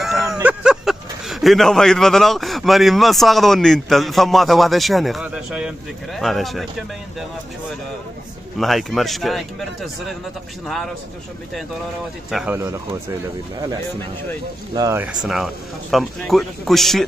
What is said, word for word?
هنا ما يتبدل ماني ما صاغدوا انت ثم هذا شانخ هذا شاي يمتكر هذا شاي كما يندم شويه نهايك مرشك نهايك مرنت الزريق نطقش نهار وستوش بيتين ضروره لا حول ولا قوه الا بالله لا يحسن عون لا يحسن عون فم كل شيء